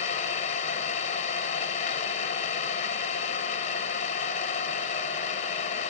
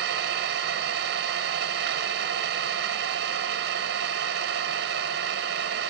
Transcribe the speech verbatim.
(no speech)